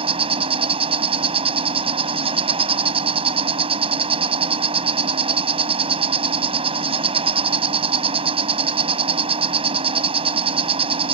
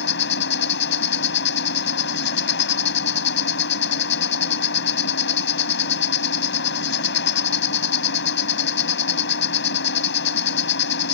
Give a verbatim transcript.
(no speech)